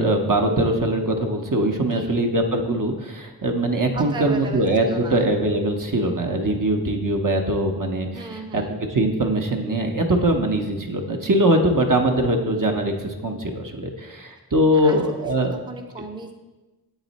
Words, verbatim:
আ বারো তেরো সালের কথা বলছি। ওই সময় আসলে এই ব্যাপারগুলো আ মানে অত এখনকার মতো এভেইলেবল ছিল না। এতটা এভেইলেবল ছিল না। রিভিউ-টিভিউ বা এত মানে হুম, এত হুম। কিছু ইনফরমেশন নেয়া এতটা মানে ইজি ছিল না। ছিল হয়তো বাট আমাদের হয়তো জানার অ্যাক্সেস কম ছিল আসলে। তো হুম, আ access তো তখনই জি। কমই